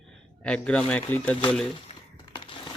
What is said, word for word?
এক গ্রাম এক লিটার জলে